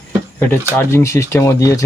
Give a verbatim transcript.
এটা চার্জিং সিস্টেমও দিয়েছে।